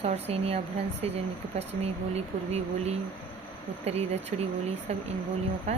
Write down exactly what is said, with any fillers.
और सैनी अभ्रंश से, जिनकी पश्चिमी बोली, पूर्वी बोली, उत्तरी दक्षिणी बोली, सब इन बोलियों का